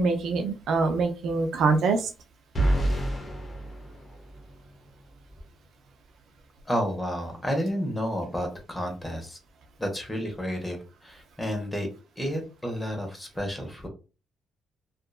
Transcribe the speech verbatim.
making uh making contest. Oh wow, I didn't know about the contest. That's really creative. And they eat a lot of special food.